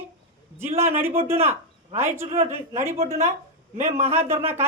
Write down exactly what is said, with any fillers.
జిల్లా నడిబొడ్డున రాయచూరు నడిబొడ్డున మేము మహాధర్నా